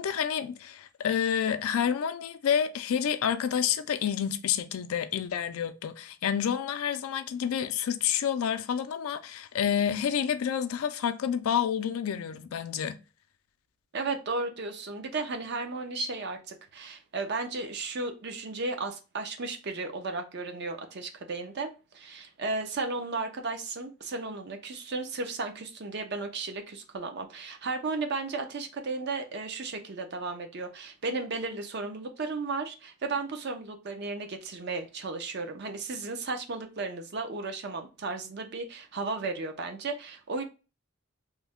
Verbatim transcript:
de, hani, eee, Hermione ve Harry arkadaşlığı da ilginç bir şekilde ilerliyordu. Yani Ron'la her zamanki gibi sürtüşüyorlar falan ama, eee, Harry ile biraz daha farklı bir bağ olduğunu görüyoruz bence. Evet, doğru diyorsun. Bir de, hani, Hermione şey artık, eee, bence şu düşünceyi as aşmış biri olarak görünüyor Ateş Kadehi'nde. Eee, sen onunla arkadaşsın, sen onunla küssün, sırf sen küstün diye ben o kişiyle küs kalamam. Hermione bence Ateş Kadehi'nde eee, şu şekilde devam ediyor. Benim belirli sorumluluklarım var ve ben bu sorumluluklarını yerine getirmeye çalışıyorum. Hani sizin saçmalıklarınızla uğraşamam tarzında bir hava veriyor bence. O